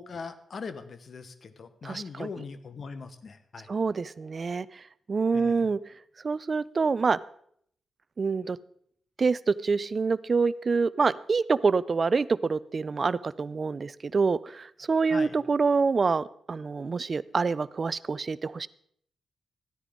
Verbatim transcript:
があれば別ですけど、ないよう確かに。に思いますね。はい。そうですね。うええ。ーん、そうすると、まあ、うんと、テスト中心の教育、まあ、いいところと悪いところっていうのもあるかと思うんですけど、そういはい。うところは、あの、もしあれば詳しく教えてほし